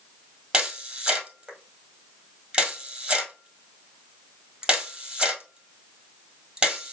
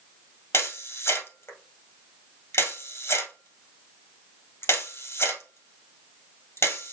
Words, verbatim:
(no speech)